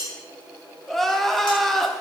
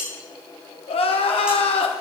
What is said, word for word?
(no speech)